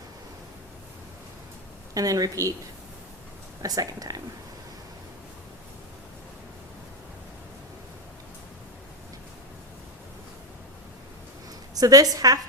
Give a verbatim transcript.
and then repeat a second time. So this half